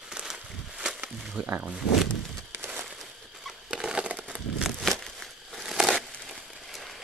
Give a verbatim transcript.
hơi ảo nhỉ.